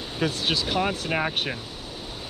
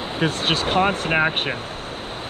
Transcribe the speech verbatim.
It's just constant action.